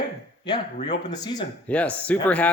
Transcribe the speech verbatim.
Yeah, reopen the season. Yeah, super yeah. happy.